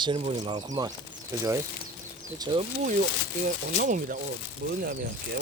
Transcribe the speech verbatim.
하시는 분이 많구만. 그죠? 저 무요, 이거 온나무입니다. 어, 뭐냐면,